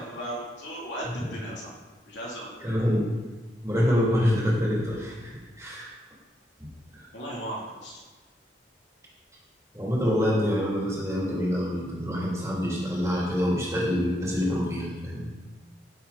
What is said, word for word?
Mereka lupa dengan teritori. والله ما اعرف اصلا. عامة والله انت يا المدرسة دي أيام جميلة أوي، كان الواحد ساعات بيشتغل لها كده وبيشتغل الناس اللي كانوا فيها.